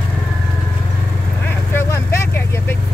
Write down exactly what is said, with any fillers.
I have to throw one back at you, big